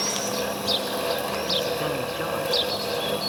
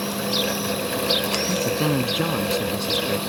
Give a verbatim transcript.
It's a bad job, said Missus Pig.